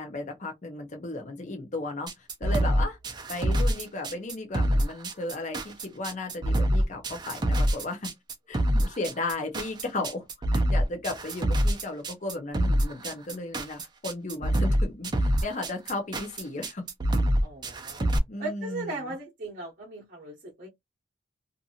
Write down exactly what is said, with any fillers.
ไปแต่พักหนึ่งมันจะเบื่อมันจะอิ่มตัวเนาะก็เลยแบบอ่ะไปนู่นดีกว่าไปนี่ดีกว่ามันมันเจออะไรที่คิดว่าน่าจะดีกว่าที่เก่าก็ไปแต่ปรากฏว่าเสียดายที่เก่าอยากจะกลับไปอยู่กับที่เก่าแล้วก็กลัวแบบนั้นเหมือนกันก็เลยนะคนอยู่มาจนถึงเนี่ยค่ะจะเข้าปีที่สี่แล้วอ๋อก็แสดงว่าจริงๆเราก็มีความรู้สึกว่า